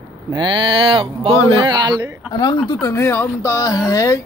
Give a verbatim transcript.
Nè, bao lẹ. Răng tôi từng hiểu ông ta hết.